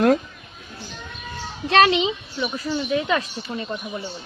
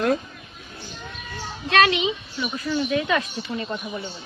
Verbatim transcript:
জানি লোকেশন অনুযায়ী তো আসছে ফোনে কথা বলে বলে।